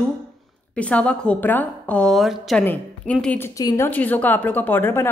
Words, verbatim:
पिसा हुआ खोपरा और चने, इन तीनों चीज़ों का आप लोग का पाउडर बना